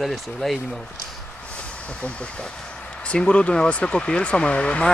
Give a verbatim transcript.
Înțeles, eu la ei nimă, nu pun pușcat. Singurul dumneavoastră copil sau mai...